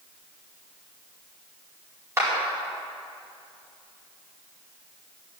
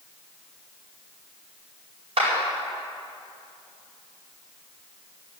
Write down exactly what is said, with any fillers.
(no speech)